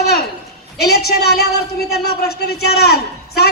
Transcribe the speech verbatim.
Election आल्यावर तुम्ही त्यांना प्रश्न विचाराल.